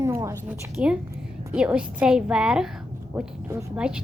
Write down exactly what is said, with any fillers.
ножнички. І ось цей верх, ось, ось бачите,